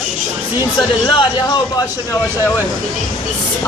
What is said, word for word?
Seems that the Lord Yahweh Hashem Yahweh Shai